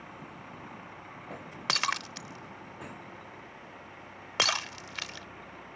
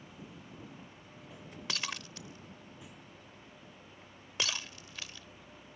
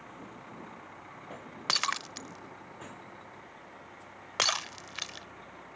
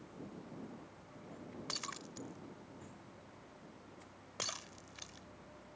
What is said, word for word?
(no speech)